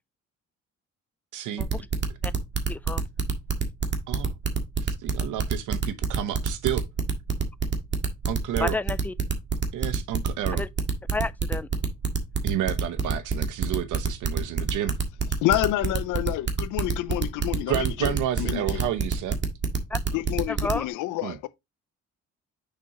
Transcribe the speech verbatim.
See, Beautiful. oh, see, I love this when people come up still. Uncle But I Errol. don't know if he Yes, Uncle I Errol. did it by accident. He may have done it by accident because he always does this thing when he's in the gym. No, no, no, no, no. Good morning, good morning, good morning. I'm in Grand, the Grand gym. Rising Errol, how are you, sir? Good morning, good Errol. morning. All right.